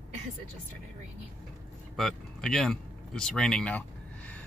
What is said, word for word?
as it just started raining. But again, it's raining now.